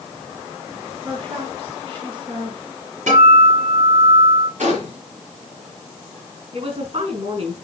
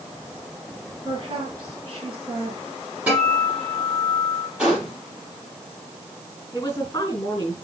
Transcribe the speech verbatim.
Perhaps, she said. It was a fine morning.